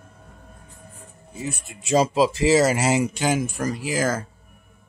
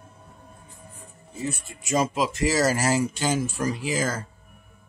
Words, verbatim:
Used to jump up here and hang ten from here.